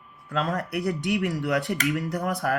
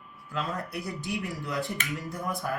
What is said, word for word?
তাহলে আমরা এই যে ডি বিন্দু আছে, ডি বিন্দু থেকে আমরা